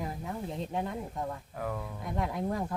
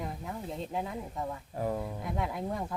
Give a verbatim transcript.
ยังอย่าเห็นแล้วนั้นเขาว่าไอ้บ้านไอ้เมือง